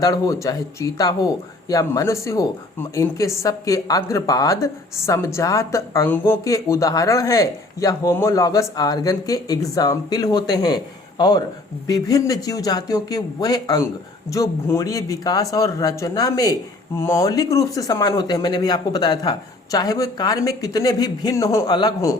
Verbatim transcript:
गदड़ हो, चाहे चीता हो या मनुष्य हो, इनके सबके अग्रपाद समजात अंगों के उदाहरण है या होमोलॉगस ऑर्गन के एग्जाम्पल होते हैं। और विभिन्न जीव जातियों के वह अंग जो भ्रूणीय विकास और रचना में मौलिक रूप से समान होते हैं, मैंने भी आपको बताया था, चाहे वो कार्य में कितने भी भिन्न हो, अलग हो,